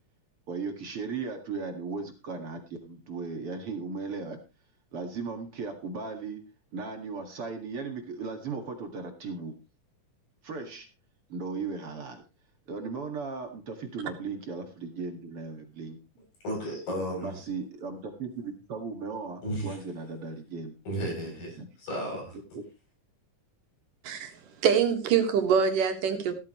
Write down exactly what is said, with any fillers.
Kwa hiyo kisheria tu yani uwezi kukaa na hati ya mtu wewe, yani umeelewa? Lazima mke akubali, nani wasaini, yani lazima ufuate utaratibu fresh ndo iwe halali. Leo nimeona mtafiti una blink alafu legend naye blink. Okay, um basi mtafiti kwa sababu umeoa tuanze na dada legend. Sawa. Thank you Kuboja, thank you